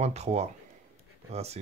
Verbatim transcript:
vingt-trois. Voilà, c'est